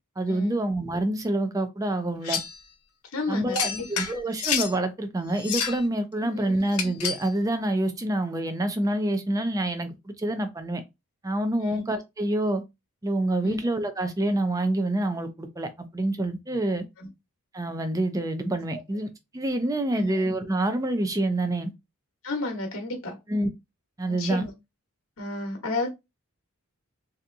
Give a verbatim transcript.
அது வந்து ம். அவங்க மருந்து செலவுக்கா கூட ஆகும்ல. ஆமாங்க. நம்மள கண்டிப்பா. இவ்வளோ வருஷம் நம்மள வளர்த்துருக்காங்க. இத கூட மேற்கொள்ளலாம் அப்புறம் ம். என்னது இது? அதுதான் நான் யோசிச்சு நான் அவங்க என்ன சொன்னாலும், ஏது சொன்னாலும் நான் எனக்கு புடிச்சத நான் பண்ணுவேன். நான் ஒண்ணும் உன் ம். காசுலயோ, இல்ல உங்க ம். வீட்ல உள்ள காசுலயோ நான் வாங்கி வந்து நான் உங்களுக்கு குடுக்கல. அப்படின்னு சொல்லிட்டு ம். நான் வந்து இது இது பண்ணுவேன். இது இது என்னங்க இது ம். ஒரு நார்மல் விஷயம் தானே! ஆமாங்க. கண்டிப்பா. ம். அதுதான். நிச்சயமா. ஆ அதாவது